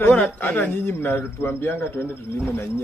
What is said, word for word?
Hata nyinyi mnatuambianga tuende tulime na nyinyi.